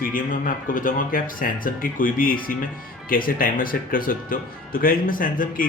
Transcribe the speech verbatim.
Video में मैं आपको बताऊंगा कि आप सैमसंग के कोई भी एसी में कैसे टाइमर सेट कर सकते हो। तो गाइस मैं सैमसंग के